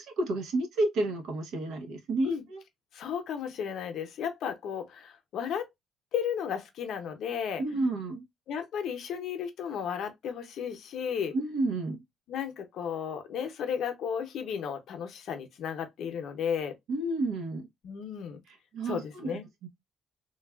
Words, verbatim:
しいことが染みついてるのかもしれないですね。うん、そうかもしれないです。やっぱこう、笑ってるのが好きなのうで、ん。やっぱり一緒にいる人も笑って欲しいうし、ん。なんかこう、ね、それがこう日々の楽しさに繋がっているので、うん。うん、ああ、そうですね。そうなんですね。